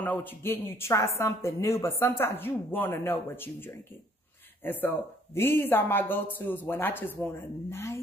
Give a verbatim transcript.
know what you're getting. You try something new, but sometimes you want to know what you're drinking. And so these are my go-tos when I just want a nice